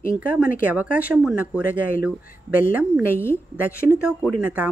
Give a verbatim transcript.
ఇంకా మనకి అవకాశం ఉన్న కూరగాయలు, బెల్లం, నెయ్యి, దక్షిణతో కూడిన తాంబూలం